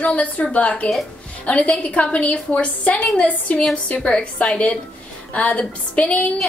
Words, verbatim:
Mister Bucket. I want to thank the company for sending this to me. I'm super excited. Uh, the spinning